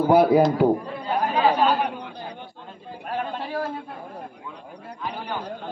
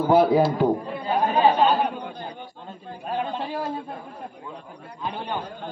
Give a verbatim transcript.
Ball N two.